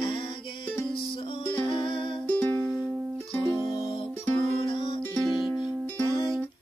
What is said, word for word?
(no speech)